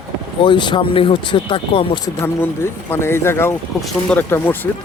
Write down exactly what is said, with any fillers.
ওই সামনে হচ্ছে তাকুয়া মসজিদ ধানমন্ডি, মানে এই জায়গাও খুব সুন্দর একটা মসজিদ।